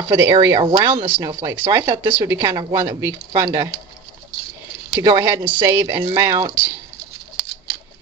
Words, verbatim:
for the area around the snowflake. So I thought this would be kind of one that would be fun to to go ahead and save and mount